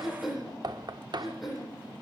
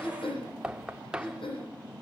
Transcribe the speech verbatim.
(no speech)